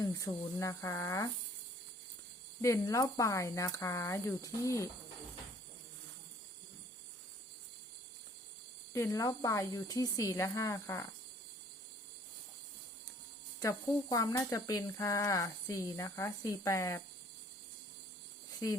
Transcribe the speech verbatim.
หนึ่งศูนย์นะคะเด่นรอบบ่ายนะคะอยู่ที่เด่นรอบบ่ายอยู่ที่สี่และห้าค่ะจับคู่ความน่าจะเป็นค่ะสี่นะคะสี่แปดสี่